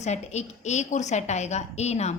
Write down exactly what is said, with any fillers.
set, एक एक और सेट आएगा ए नाम